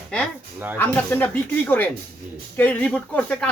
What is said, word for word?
হ্যাঁ আমরা তো বিক্রি করেন কে রিপোর্ট করছে